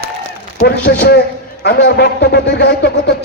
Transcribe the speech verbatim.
পরিশেষে আমি আর বক্তব্য দীর্ঘায়িত করতে